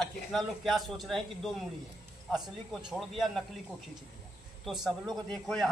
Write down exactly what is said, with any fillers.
कितना लोग क्या सोच रहे हैं कि दो मूड़ी है, असली को छोड़ दिया, नकली को खींच दिया। तो सब लोग देखो यहाँ